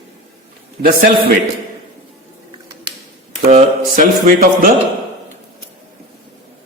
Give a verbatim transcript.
The self weight. The self weight of the